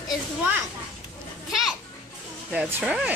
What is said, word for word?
is one. Ten. That's right.